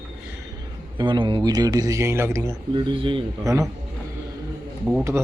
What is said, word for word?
ਇਹ ਮੈਨੂੰ ਵੀ ਲੇਡੀਜ਼ ਜਿਹੀਆਂ ਹੀ ਲੱਗਦੀਆਂ, ਲੇਡੀਜ਼ ਜਿਹੀਆਂ ਹੈ ਨਾ। ਬੂਟ ਦਾ